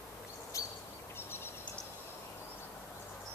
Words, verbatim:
(no speech)